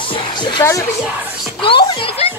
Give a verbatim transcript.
It's better than you. No, it isn't.